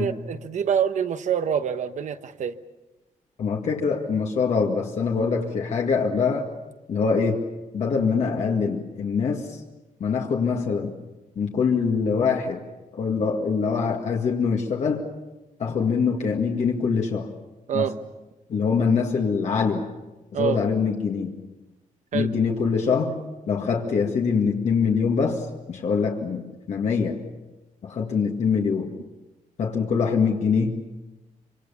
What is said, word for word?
انت دي بقى قول لي المشروع الرابع بقى، البنية التحتية. ما كده كده المشروع ده، بس انا بقول لك في حاجه قبلها اللي هو ايه، بدل ما انا اقلل الناس، ما ناخد مثلا من كل واحد اللي اللي هو عايز ابنه يشتغل، اخد منه ك مية جنيه كل شهر مثلا، اه اللي هم الناس العاليه، ازود اه عليهم مية جنيه. مية حلو. جنيه كل شهر، لو خدت يا سيدي من اتنين مليون، بس مش هقول لك احنا مية، لو خدت من اتنين مليون، خدت من كل واحد مية جنيه،